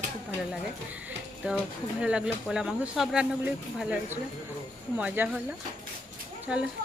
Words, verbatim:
খুব ভালো লাগে। তো খুব ভালো লাগলো, পোলা মাংস সব রান্নাগুলোই খুব ভালো হয়েছিলো, খুব মজা হলো। চলো।